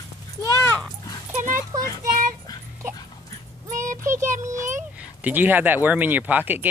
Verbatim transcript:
Yeah. Can I put that? Can, may I pick at me in? Did you have that worm in your pocket, Gabe?